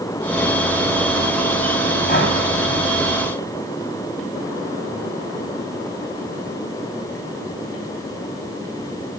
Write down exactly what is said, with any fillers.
(no speech)